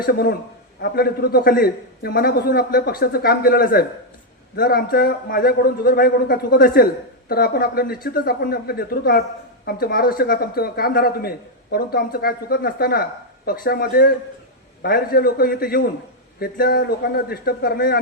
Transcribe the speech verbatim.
म्हणून आपल्या नेतृत्वाखाली मी मनापासून आपल्या पक्षाचं काम केलेलं आहे साहेब. जर आमच्या माझ्याकडून जुबेरभाईकडून काय चुकत असेल तर आपण आपल्या निश्चितच आपण आपले नेतृत्व आहात, आमचे मार्गदर्शक आहात, आमचं कान धरा तुम्ही. परंतु आमचं काय चुकत नसताना पक्षामध्ये बाहेरचे लोक इथे येऊन तिथल्या लोकांना डिस्टर्ब करणे